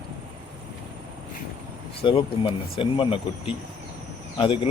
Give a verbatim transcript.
சிவப்பு மண் செம்மண்ணை கொட்டி அதுக்குள்ளே